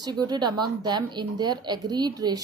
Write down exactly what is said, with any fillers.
distributed among them in their agreed ratio